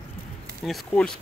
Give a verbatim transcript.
Не скользко.